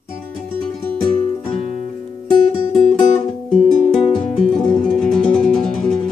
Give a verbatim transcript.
(no speech)